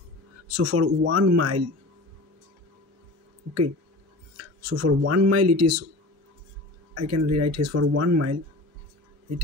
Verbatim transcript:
So for one mile, okay, so for one mile it is, I can rewrite here for one mile